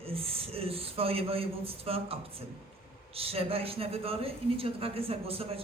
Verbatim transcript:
swoje województwo obcym. Trzeba iść na wybory i mieć odwagę zagłosować